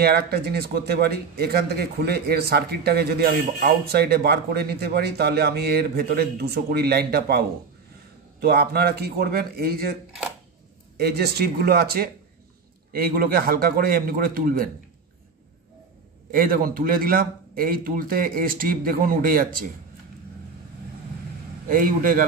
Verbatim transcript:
আর একটা জিনিস করতে পারি, এখান থেকে খুলে এর সার্কিটটাকে যদি আমি আউটসাইডে বার করে নিতে পারি তাহলে আমি এর ভেতরে দুশো কুড়ি লাইনটা পাবো। তো আপনারা কি করবেন, এই যে এই যে স্ট্রিপগুলো আছে এইগুলোকে হালকা করে এমনি করে তুলবেন। এই দেখুন তুলে দিলাম, এই তুলতে এই স্ট্রিপ দেখুন উঠে যাচ্ছে, এই উঠে গেল।